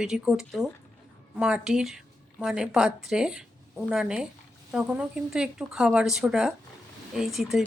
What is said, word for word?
তৈরি করতো মাটির মানে পাত্রে উনানে তখনও কিন্তু একটু খাবার ছোড়া এই চিতই